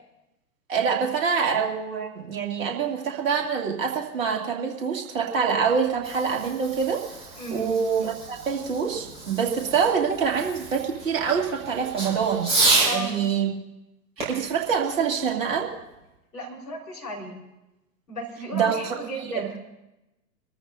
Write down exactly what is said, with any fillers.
آآ لأ، بس أنا لو يعني قلب المفتاح ده أنا للأسف ما كمّلتوش، اتفرّجت على أول كام حلقة منّه كده إمم. وما كمّلتوش، بس بسبب إن أنا كان عندي مسلسلات كتيرة أوي اتفرّجت عليها في رمضان. آه. يعني أنتِ اتفرّجتِ على مسلسل الشرنقة؟ لأ ما اتفرّجتش عليه، بس بيقولوا ده عليه حلو خطير. جدًا.